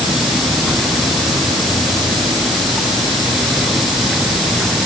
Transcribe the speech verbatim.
(no speech)